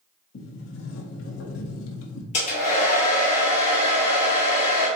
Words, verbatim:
(no speech)